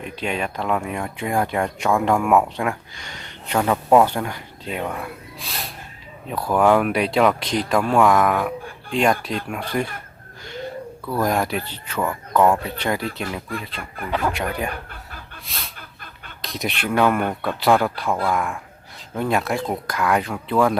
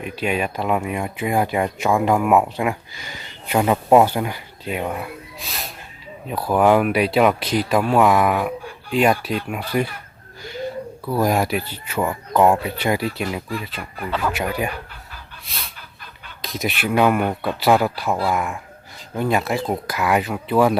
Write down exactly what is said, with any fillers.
এতিয়া ইয়াত তালনি এতিয়া Chanda mỏng nè cho nó bỏ ra nè chiều à nhiều khó để cho là khi tóm mà bia thịt nó xí cứ à để chỉ chua có phải chơi đi cái này cứ cho chọn cứ chơi đi khi thì xin nó một cái cho nó thọ à nó nhặt cái củ khá trong chuột